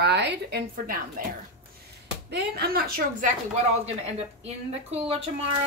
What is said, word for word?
and for down there. Then I'm not sure exactly what all is going to end up in the cooler tomorrow.